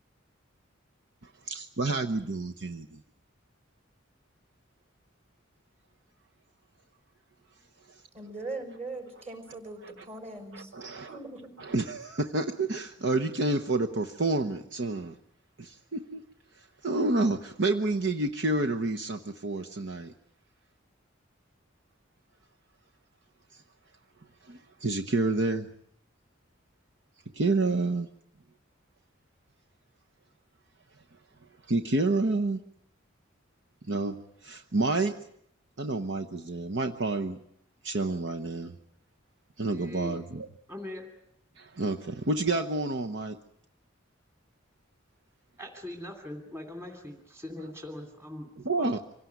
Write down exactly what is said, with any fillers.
But how you doing, Kennedy? I'm good, I'm good. Came for the, the poems. Oh, you came for the performance, huh? I don't know. Maybe we can get your curator to read something for us tonight. Is Yakira there? Yakira? Yakira? No. Mike? I know Mike is there. Mike probably chilling right now. I know goodbye. I'm here. Okay. What you got going on, Mike? Actually, nothing. Like, I'm actually sitting here chilling. I'm. Oh.